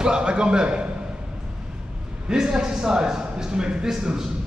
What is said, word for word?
Clap, I come back. This exercise is to make the distance